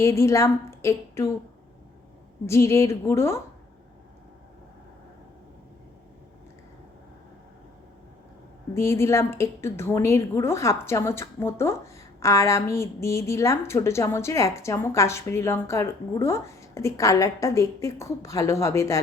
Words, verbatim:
দিয়ে দিলাম একটু জিরের গুঁড়ো, দিয়ে দিলাম একটু ধনের গুঁড়ো হাফ চামচ মতো, আর আমি দিয়ে দিলাম ছোটো চামচের এক চামচ কাশ্মীরি লঙ্কার গুঁড়ো, যাতে কালারটা দেখতে খুব ভালো হবে। তার